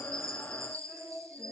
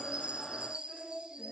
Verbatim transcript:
(no speech)